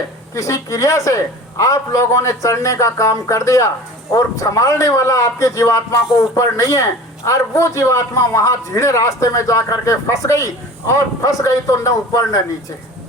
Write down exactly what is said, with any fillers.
किसी क्रिया से आप लोगों ने चढ़ने का काम कर दिया और संभालने वाला आपके जीवात्मा को ऊपर नहीं है और वो जीवात्मा वहाँ झीणे रास्ते में जा करके फंस गई और फंस गई तो न ऊपर न नीचे।